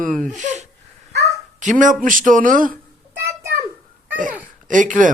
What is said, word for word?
Kim yapmıştı onu? E- Ekrem.